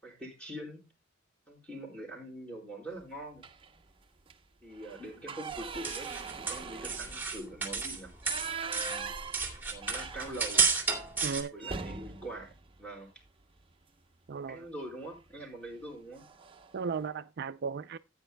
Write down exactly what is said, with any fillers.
khoai tây chiên, trong khi mọi người ăn nhiều món rất là ngon. Thì uh, đến cái hôm cuối cùng ấy thì em mới được ăn thử cái món gì nhỉ? Món là cao lầu ừ. với lại quả. Và cao lầu. Em rồi đúng không? Anh ăn món đấy rồi đúng không? Cao lầu là đặc sản của Hội An.